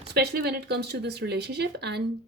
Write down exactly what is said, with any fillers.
especially when it comes to this relationship, and